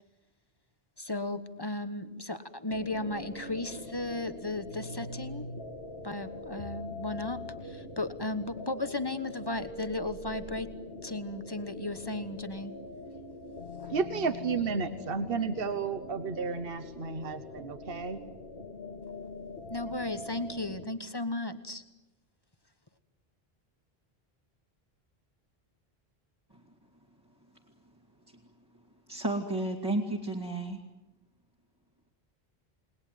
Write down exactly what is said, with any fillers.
So um, so maybe I might increase the, the, the setting by uh, one up. But um, what was the name of the vi the little vibrating thing that you were saying, Janae? Give me a few minutes. I'm going to go over there and ask my husband, okay? No worries. Thank you. Thank you so much. So good. Thank you, Janae.